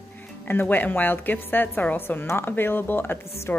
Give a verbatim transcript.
And the Wet n Wild gift sets are also not available at the store